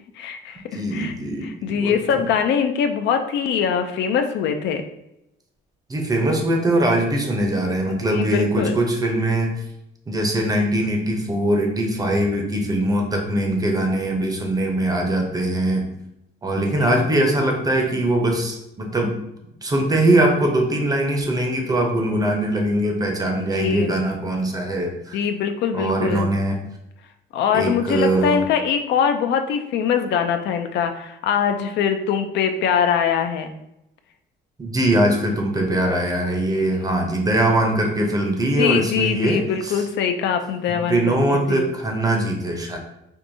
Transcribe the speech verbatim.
जी जी। जी, वो ये सब तो गाने इनके बहुत ही फेमस हुए थे। जी फेमस हुए थे और आज भी सुने जा रहे हैं। जी मतलब ये कुछ बिल्कुल। कुछ फिल्में जैसे nineteen eighty four eighty five की फिल्मों तक में इनके गाने अभी सुनने में आ जाते हैं। और लेकिन आज भी ऐसा लगता है कि वो बस मतलब सुनते ही आपको दो तीन लाइन ही सुनेंगी तो आप गुनगुनाने लगेंगे, पहचान जी जाएंगे गाना कौन सा है। जी बिल्कुल और बिल्कुल। इन्होंने और एक मुझे लगता है इनका एक और बहुत ही फेमस गाना था इनका, आज फिर तुम पे प्यार आया है। जी आज फिर तुम पे प्यार आया है, ये हाँ जी दयावान करके फिल्म थी ये, जी और जी इसमें ये जी बिल्कुल सही कहा आपने, दयावान करके विनोद थी। खन्ना जी थे शायद।